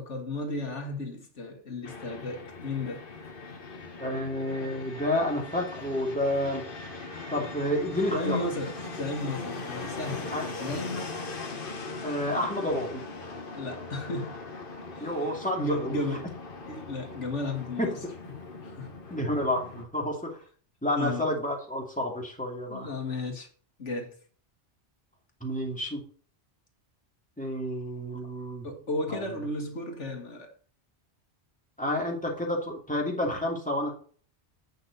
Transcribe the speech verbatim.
فقد مضي عهد الاست... الاستعداد. مين ده؟ آه، ده انا فاكره ده. طب آه، اديني لعيب اختيار. مصري، لعيب مصري سهل سهل. آه، احمد ابو عبيد. لا. يو صعب ج- جمال. لا، جمال عبد الناصر. جمال العبد الناصر. لا انا اه هسألك بقى سؤال صعب شوية بقى. اه ماشي جاهز. ماشي. إيه... هو كده طيب السكور كام؟ آه انت كده ت- تقريبا خمسة وانا